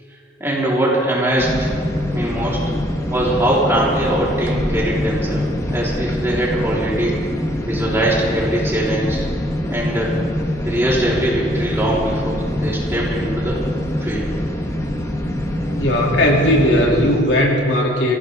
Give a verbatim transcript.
And what amazed me most was how calmly our team carried themselves, as if they had already visualized every challenge and uh, rehearsed every victory long before they stepped into the field. Yeah, everywhere you went, market